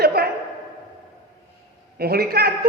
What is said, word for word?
Siapa? Mohon dikata.